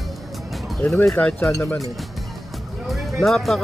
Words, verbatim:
Anyway, kahit saan naman eh. Napaka